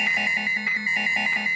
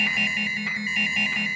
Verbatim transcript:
(no speech)